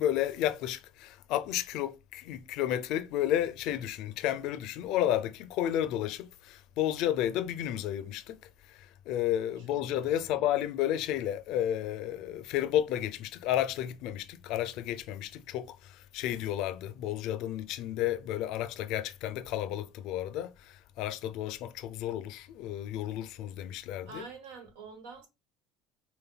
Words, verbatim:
böyle yaklaşık altmış kilometrelik böyle şey düşünün, çemberi düşünün. Oralardaki koyları dolaşıp Bozcaada'ya da bir günümüz ayırmıştık. Ee, Bozcaada'ya sabahleyin böyle şeyle e, feribotla geçmiştik. Araçla gitmemiştik. Araçla geçmemiştik. Çok şey diyorlardı. Bozcaada'nın içinde böyle araçla gerçekten de kalabalıktı bu arada. Araçla dolaşmak çok zor olur. E, yorulursunuz demişlerdi. Aynen ondan